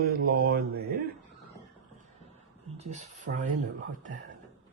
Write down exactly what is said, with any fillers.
line there, and just frame it like that.